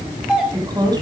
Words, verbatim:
You close